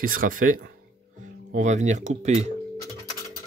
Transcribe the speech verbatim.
qui sera fait. On va venir couper